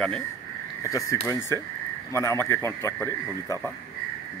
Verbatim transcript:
গানে একটা সিকোয়েন্সে মানে আমাকে কন্ট্রাক্ট করে ববিতা আপা